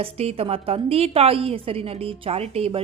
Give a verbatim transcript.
ಅಷ್ಟೇ ತಮ್ಮ ತಂದೆ ತಾಯಿ ಹೆಸರಿನಲ್ಲಿ ಚಾರಿಟೇಬಲ್